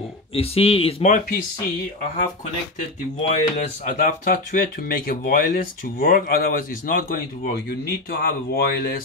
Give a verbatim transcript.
You see, it's my P C. I have connected the wireless adapter to it to make it wireless to work. Otherwise, it's not going to work. You need to have a wireless